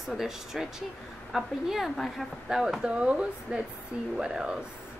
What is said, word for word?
so they're stretchy. Uh, but yeah, I have th those. Let's see what else.